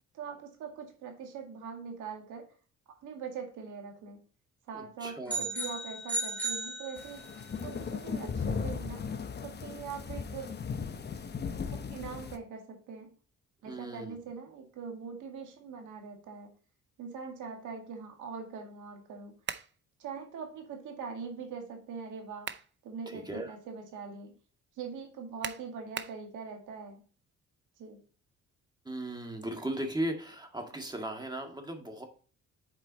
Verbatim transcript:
तो आप उसका कुछ प्रतिशत भाग निकाल कर अपनी बचत के लिए रख लें। साथ-साथ अच्छा। जब भी आप ऐसा करते हैं, तो ऐसे छोटे-छोटे लक्ष्य भी रखना, उसके लिए आप एक छोटा इनाम तय कर सकते हैं। ऐसा करने हुँ। से ना एक मोटिवेशन बना रहता है। इंसान चाहता है कि हाँ, और करूँ और करूँ। चाहे तो अपनी खुद की तारीफ़ भी कर सकते हैं, "अरे वाह! तुमने तो ठीक इतने है। पैसे बचा लिए।" ये भी एक बहुत ही बढ़िया तरीका रहता है। जी। हुँ, बिल्कुल देखिए, आपकी सलाहें ना मतलब बहुत